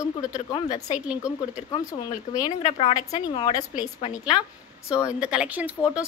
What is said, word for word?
கொடுத்துருக்கோம், வெப்சைட் லிங்க்கும் கொடுத்துருக்கோம். ஸோ உங்களுக்கு வேணுங்கிற ப்ராடக்ட்ஸை நீங்கள் ஆர்டர்ஸ் ப்ளேஸ் பண்ணிக்கலாம். ஸோ இந்த கலெக்ஷன்ஸ் ஃபோட்டோஸ்